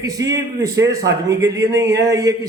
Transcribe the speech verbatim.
किसी विशेष आदमी के लिए नहीं है, ये